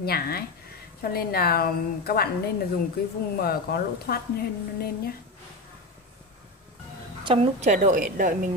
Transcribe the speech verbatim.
nhả ấy. Cho nên là các bạn nên là dùng cái vung mà có lỗ thoát nên nên nhé. Trong lúc chờ đợi đợi mình